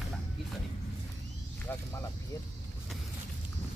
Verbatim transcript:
Kita ini. Ya semalam lihat.